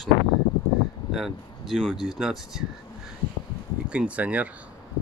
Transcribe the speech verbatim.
дюймов девятнадцать и кондиционер